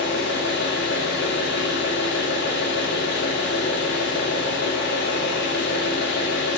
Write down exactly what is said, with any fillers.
(no speech)